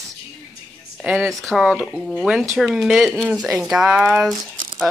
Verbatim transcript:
and it's called Winter Mittens and Guys